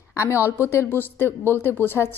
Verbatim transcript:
আমি অল্প তেল বুঝতে বলতে বোঝাচ্ছি